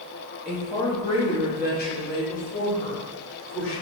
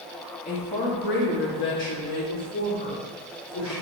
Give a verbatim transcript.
A far greater adventure lay before her, for she